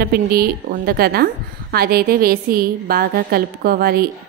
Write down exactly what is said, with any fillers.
పిండి ఉంది కదా, అదైతే వేసి బాగా కలుపుకోవాలి.